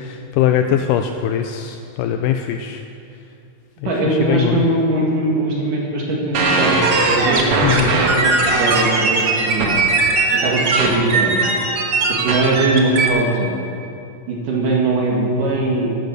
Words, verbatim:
pela Gaita de Foles, por isso, olha, bem fixe. Bem Olha, fixe eu e bem acho que é bom. um, um instrumento bastante necessário. Acaba por ser importante. Porque não é bem uma flauta. E também não é bem